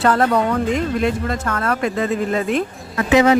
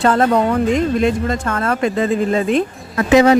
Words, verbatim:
చాలా బాగుంది. విలేజ్ కూడా చాలా పెద్దది వీళ్ళది. అత్తయ్య